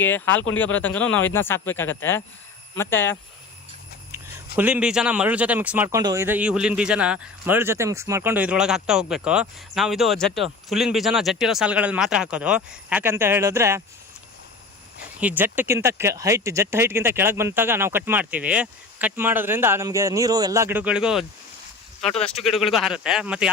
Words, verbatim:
ಹಾಲು ಕುಂಡಿಗೆ ಬರೋ ತನಕ ನಾವು ಇದನ್ನ ಸಾಕಬೇಕಾಗತ್ತೆ. ಮತ್ತು ಹುಲ್ಲಿನ ಬೀಜನ ಮರಳು ಜೊತೆ ಮಿಕ್ಸ್ ಮಾಡಿಕೊಂಡು ಇದು ಈ ಹುಲ್ಲಿನ ಬೀಜನ ಮರಳು ಜೊತೆ ಮಿಕ್ಸ್ ಮಾಡಿಕೊಂಡು ಇದ್ರೊಳಗೆ ಹಾಕ್ತಾ ಹೋಗಬೇಕು. ನಾವು ಇದು ಜಟ್ಟು ಹುಲ್ಲಿನ ಬೀಜನ ಜಟ್ಟಿರೋ ಸಾಲುಗಳಲ್ಲಿ ಮಾತ್ರ ಹಾಕೋದು. ಯಾಕಂತ ಹೇಳಿದ್ರೆ ಈ ಜಟ್ಟಕ್ಕಿಂತ ಕೆ ಹೈಟ್ ಜಟ್ಟು ಹೈಟ್ಗಿಂತ ಕೆಳಗೆ ಬಂದಾಗ ನಾವು ಕಟ್ ಮಾಡ್ತೀವಿ. ಕಟ್ ಮಾಡೋದ್ರಿಂದ ನಮಗೆ ನೀರು ಎಲ್ಲ ಗಿಡಗಳಿಗೂ ತೋಟದಷ್ಟು ಗಿಡಗಳಿಗೂ ಹಾರುತ್ತೆ. ಮತ್ತು